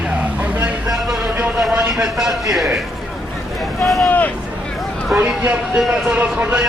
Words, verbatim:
Organizator rozwiązał manifestację. Policja wzywa do rozchodzenia.